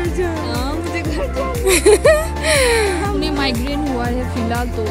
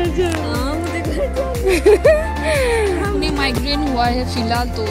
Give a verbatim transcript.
उन्हें माइग्रेन हुआ है फिलहाल तो